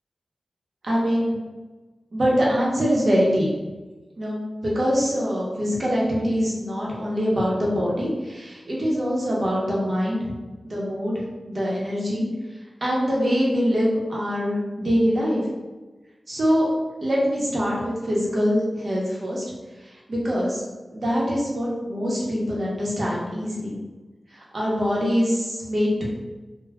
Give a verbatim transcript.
I mean, but the answer is very deep. You know, because uh, physical activity is not only about the body, it is also about the mind, the mood, the energy, and the way we live our daily life. So, let me start with physical health first because that is what most people understand easily. Our body is made to